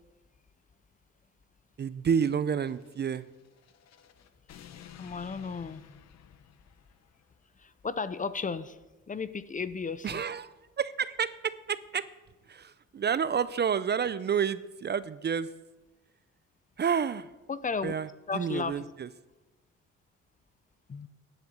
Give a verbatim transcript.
A day longer than its year. Um, I don't know. What are the options? Let me pick A, B, or C. There are no options. Either you know it, you have to guess. What kind Oh of yeah, give witchcraft me your best laugh? guess.